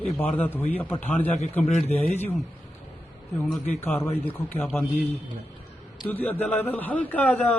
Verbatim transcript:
ਇਹ ਵਾਰਦਾਤ ਹੋਈ ਆਪਾਂ ਥਾਣੇ ਜਾ ਕੇ ਕੰਪਲੇਂਟ ਦੇ ਆਏ ਜੀ ਹੁਣ ਤੇ ਹੁਣ ਅੱਗੇ ਕਾਰਵਾਈ ਦੇਖੋ ਕਿਆ ਬਣਦੀ ਹੈ ਜੀ। ਤੁਸੀਂ ਅੱਧਾ ਲੱਗਦਾ ਹਲਕਾ ਜਿਹਾ